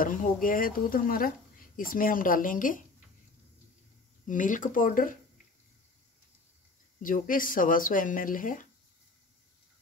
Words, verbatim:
गर्म हो गया है दूध हमारा। इसमें हम डालेंगे मिल्क पाउडर जो कि सवा सौ एम एल है।